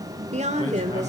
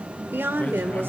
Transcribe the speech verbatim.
Beyond him was